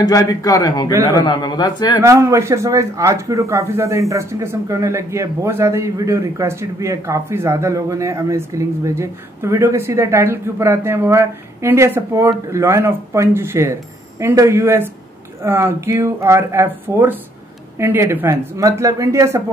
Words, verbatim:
Enjoy भी कर रहे होंगे। मेरा नाम है मुदस्सिर, मैं हूं मुबश्शिर। सो गाइस आज की वीडियो काफी ज्यादा इंटरेस्टिंग किस्म की होने लगी है, बहुत ज्यादा ये वीडियो रिक्वेस्टेड भी है, काफी ज्यादा लोगों ने हमें इसके लिंक्स भेजे। तो वीडियो के सीधे टाइटल के ऊपर आते हैं, वो है India support line of Panjshir Indo US Q R F force India defence. मतलब इंडिया सपोर्ट